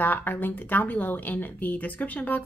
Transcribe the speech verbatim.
that are linked down below in the description box.